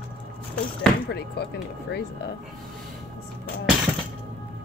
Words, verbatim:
Goes down pretty quick in the freezer. Surprise.